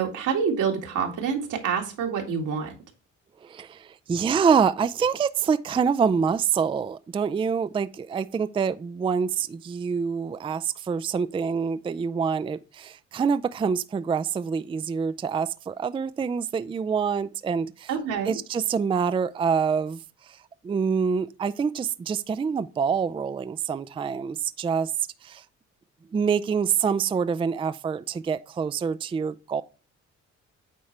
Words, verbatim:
So how do you build confidence to ask for what you want? Yeah, I think it's like kind of a muscle, don't you? Like, I think that once you ask for something that you want, it kind of becomes progressively easier to ask for other things that you want. And it's Okay. just a matter of, mm, I think just just getting the ball rolling sometimes, just making some sort of an effort to get closer to your goal